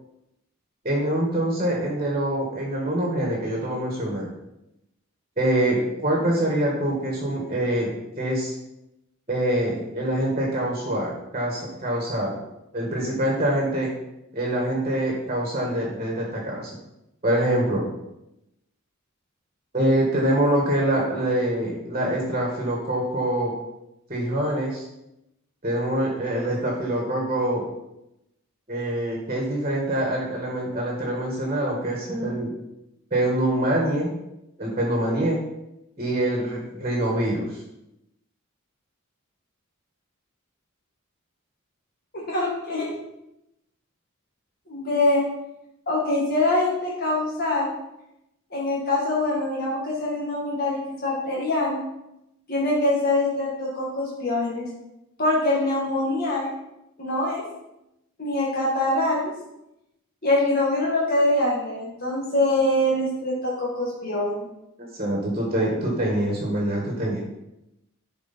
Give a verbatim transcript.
En, entonces, en, de lo, en algunos genes que yo te voy a mencionar, eh, ¿cuál pensarías tú que es, un, eh, que es eh, el agente causal, causa- causal, el principal agente, el agente causal de, de- de esta causa? Por ejemplo, eh, tenemos lo que es la, le- la estrafilococo fijones, tenemos el, el estafilococo eh, que es diferente al, al, amen- al anterior mencionado, que es el pneumanie, el pneumanie y el ri- rinovirus. De, ok, si el agente causal, en el caso, bueno, digamos que es el endocardititis bacteriana, tiene que ser Streptococcus pyogenes, porque el neumoniae no es, ni el catarralis, y el rinovirus lo que es diarrea, entonces el Streptococcus pyogenes. Exacto, tú, te, tú tenías eso, en verdad, tú tenías.